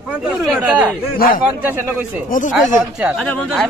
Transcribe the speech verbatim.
পঞ্চাশ